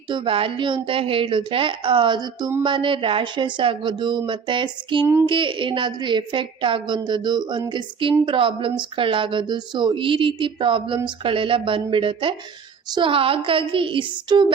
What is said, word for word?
Value ಅಂತ ಹೇಳಿದ್ರೆ ಅದು ತುಂಬಾ ರ್ಯಾಷಸ್ ಆಗೋದು ಮತ್ತು ಸ್ಕಿನ್ಗೆ ಏನಾದರೂ ಎಫೆಕ್ಟ್ ಆಗೋದು, ಅವನಿಗೆ ಸ್ಕಿನ್ ಪ್ರಾಬ್ಲಮ್ಸ್ಗಳಾಗೋದು. ಸೊ ಈ ರೀತಿ ಪ್ರಾಬ್ಲಮ್ಸ್ಗಳೆಲ್ಲ ಬಂದ್ಬಿಡುತ್ತೆ. ಸೊ ಹಾಗಾಗಿ ಇಷ್ಟು